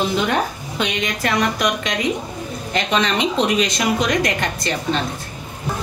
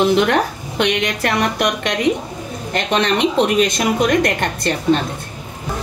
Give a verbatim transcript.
বন্ধুরা হয়ে গেছে আমার তরকারি। এখন আমি পরিবেশন করে দেখাচ্ছি আপনাদের।